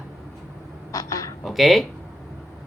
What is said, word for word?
Okay?